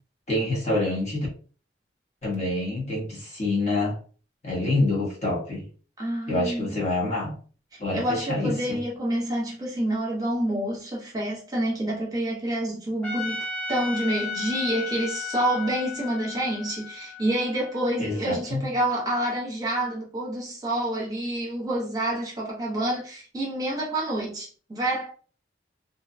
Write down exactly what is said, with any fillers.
Tem restaurante também, tem piscina. É lindo o rooftop. Eu acho que você vai amar. Bora Eu acho que eu fechar isso. poderia começar, tipo assim, na hora do almoço, a festa, né? Que dá pra pegar aquele azul bonitão de meio-dia, aquele sol bem em cima da gente. E aí depois a gente ia Exato. pegar o alaranjado do pôr do sol ali, o rosado de Copacabana e emenda com a noite. Vai.